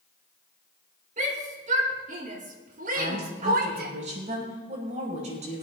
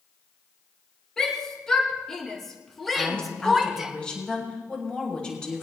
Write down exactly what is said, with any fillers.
Mister Penis, please And point after it. you reaching them, what more would you do